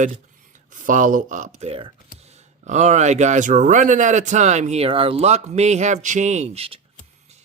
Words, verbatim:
follow up there. All right, guys, we're running out of time here. Our luck may have changed.